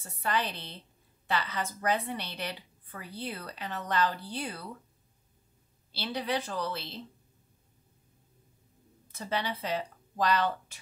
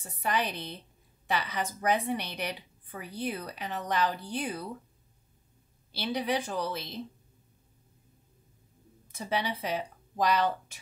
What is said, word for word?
society that has resonated for you and allowed you individually to benefit while